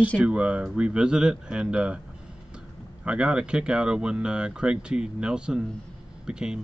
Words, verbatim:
to uh, revisit it, and uh, I got a kick out of when uh, Craig T. Nelson became